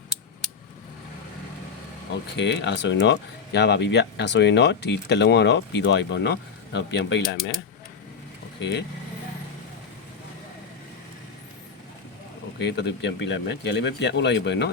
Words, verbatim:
โอเคအဲဆိုရင်တော့ရပါပြီဗျအဲဆိုရင်တော့ဒီတစ်လုံးကတော့ပြီးသွားပြီပေါ့နော်တော့ပြန်ပိတ်လိုက်မယ်โอเคโอเคတော်တော်ပြန်ပိတ်လိုက်မယ်ဒီလေးပဲပြန်အုပ်လိုက်ရပါနော်